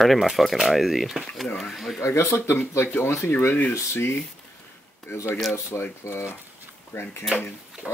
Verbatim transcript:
Hurting my fucking eyes, dude. Anyway, like I guess like the like the only thing you really need to see is I guess like the Grand Canyon.